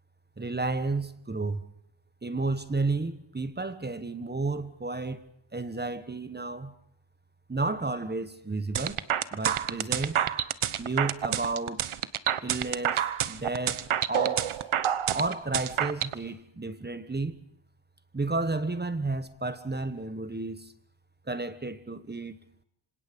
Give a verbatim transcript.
reliance grow. Emotionally, people carry more quiet anxiety now, not always visible but present. News about illness, death, of, or crisis hit differently because everyone has personal memories connected to it.